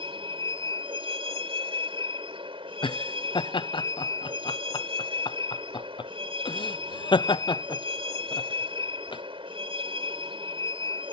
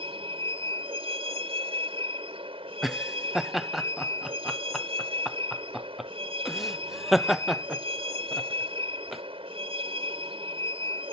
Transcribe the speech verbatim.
(no speech)